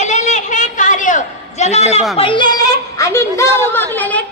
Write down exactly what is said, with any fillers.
केलेले हे कार्य जगाला पडलेले आणि न उमगलेले